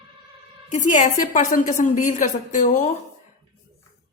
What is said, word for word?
किसी ऐसे पर्सन के संग डील कर सकते हो